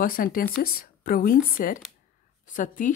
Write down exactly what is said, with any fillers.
First sentence is Praveen said, Satish